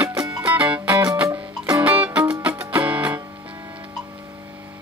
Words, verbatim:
(no speech)